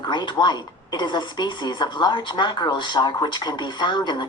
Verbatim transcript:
Great white. It is a species of large mackerel shark which can be found in the